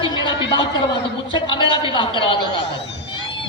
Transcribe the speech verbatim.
મેળા વિભાગ કરવા દો, મુझसे का मेरा विवाह करवा दो दादाजी।